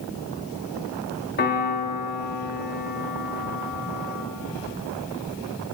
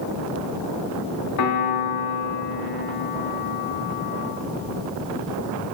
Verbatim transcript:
(no speech)